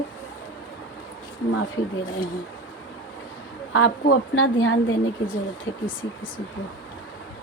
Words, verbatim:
माफ़ी दे रहे हैं। आपको अपना ध्यान देने की ज़रूरत है किसी किसी को।